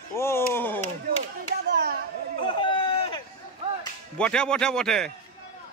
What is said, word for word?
Oh. What? What? What?